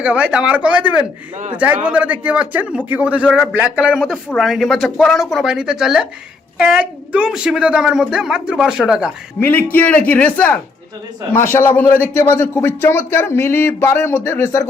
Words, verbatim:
ভাই দাম আর কমে দিবেন। যাই হোক বন্ধুরা দেখতে পাচ্ছেন মুখী কবুতর জোড়াটা ব্ল্যাক কালারের মধ্যে ফুল রানি ডিম বাচ্চা করানো, কোনো ভাই নিতে চাইলে একদম সীমিত দামের মধ্যে মাত্র বারোশো টাকা। মিলি কি এটা কি রেসার, মাশাআল্লাহ বন্ধুরা দেখতে পাচ্ছেন খুবই চমৎকার মিলি বারের মধ্যে রেসার